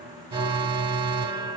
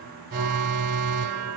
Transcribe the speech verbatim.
(no speech)